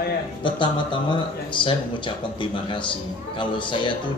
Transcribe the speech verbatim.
Pertama-tama saya mengucapkan terima kasih. Kalau saya tuh